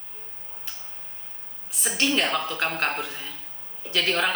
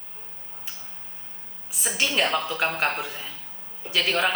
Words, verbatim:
Sedih nggak waktu kamu kabur? Jadi orang